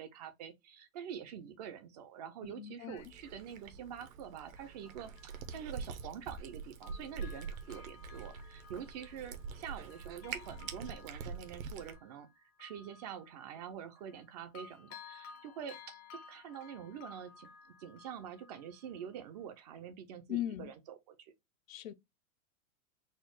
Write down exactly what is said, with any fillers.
杯咖啡，但是也是一个人走。然后尤其是我去的那个星巴克吧，它是一个像这个小广场的一个地方，所以那里人特别多。尤其是下午的时候，就很多美国人在那边坐着，可能吃一些下午茶呀，或者喝一点咖啡什么的，就会就看到那种热闹的景景象吧，就感觉心里有点落差，因为毕竟自己一个人走过去。是